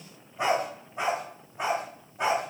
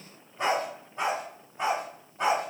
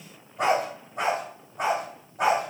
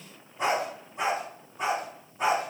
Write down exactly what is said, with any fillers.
(no speech)